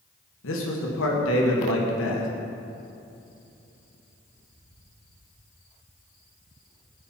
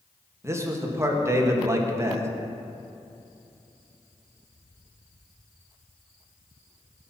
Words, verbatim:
This was the part David liked best.